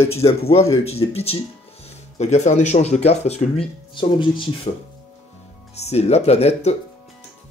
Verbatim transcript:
Il va utiliser un pouvoir, il va utiliser Pity. Donc il va faire un échange de cartes parce que lui, son objectif, c'est la planète.